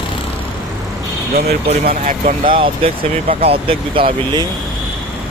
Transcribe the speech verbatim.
জমির পরিমাণ এক ঘন্টা, অর্ধেক সেমি পাকা, অর্ধেক দুতলা বিল্ডিং।